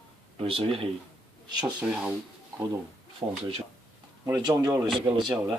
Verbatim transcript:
濾水器出水口嗰度放水出。我哋裝咗濾水嘅濾之後咧，